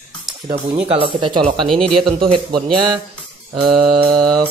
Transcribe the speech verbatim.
Sudah bunyi. Kalau kita colokan ini dia tentu headphone-nya eh,